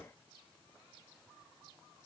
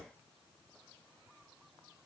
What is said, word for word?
(no speech)